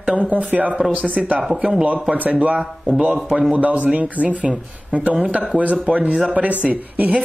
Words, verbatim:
tão confiável para você citar, porque um blog pode sair do ar, o blog pode mudar os links, enfim. Então muita coisa pode desaparecer. E